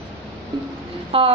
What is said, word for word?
Uh,